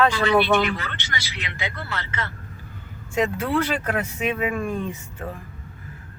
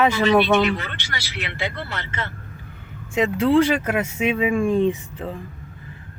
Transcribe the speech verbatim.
Покажемо вам. Ліворуч на Świętego Marka. Це дуже красиве місто.